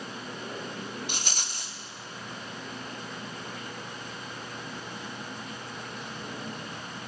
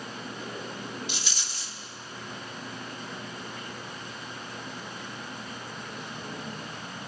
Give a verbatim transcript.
(no speech)